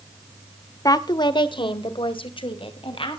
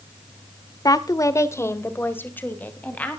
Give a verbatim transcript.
Back the way they came, the boys retreated, and after